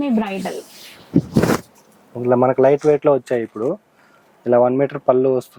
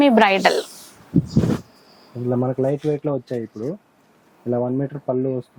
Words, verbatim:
మీ bridal ఇలా మనకు light weight లో వచ్చాయి. ఇప్పుడు ఇలా వన్ మీటర్ పళ్ళు వస్తుంది.